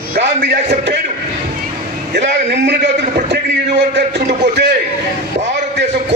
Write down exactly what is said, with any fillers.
Gandhi accept చేయడు. ఇలాగ నిమ్మనగా ప్రత్యేక నియోజకవర్గాలు పోతే భారతదేశం